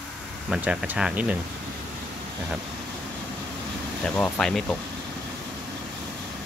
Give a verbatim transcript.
มันจะกระชากนิดนึงนะครับแต่ก็ไฟไม่ตก